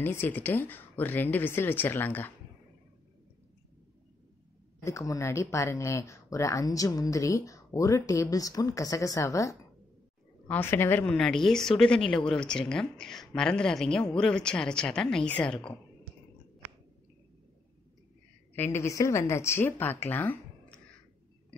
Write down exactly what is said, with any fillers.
தண்ணி சேர்த்துட்டு ஒரு ரெண்டு விசில் வச்சிடலாங்க. அதுக்கு முன்னாடி பாருங்களேன், ஒரு அஞ்சு முந்திரி, ஒரு table spoon கசகசாவை of an hour முன்னாடியே சுடுதண்ணியில் ஊற வச்சுருங்க. மறந்துடாதீங்க, ஊற வச்சு அரைச்சாதான் நைஸாக இருக்கும். ரெண்டு விசில் வந்தாச்சு, பார்க்கலாம்.